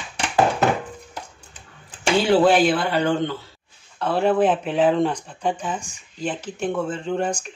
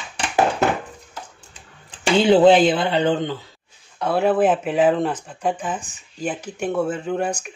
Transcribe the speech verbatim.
y lo voy a llevar al horno. Ahora voy a pelar unas patatas y aquí tengo verduras que